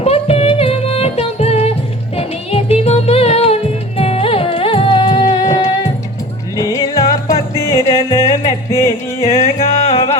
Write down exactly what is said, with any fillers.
ලීලා Pathirana මැතිනිය ගාවා